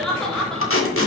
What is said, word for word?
(no speech)